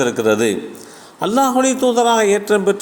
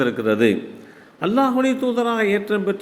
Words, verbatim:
இருக்கிறது. அல்லாஹ்வுடைய தூதராக ஏற்றம் பெற்ற